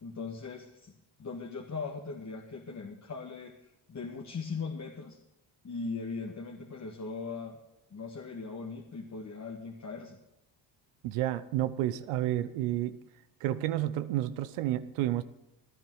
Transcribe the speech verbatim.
Entonces, donde yo trabajo tendría que tener un cable de muchísimos metros y evidentemente pues eso ah, no se vería bonito y podría alguien caerse. Ya, no, pues a ver, eh, creo que nosotros, nosotros tenía- tuvimos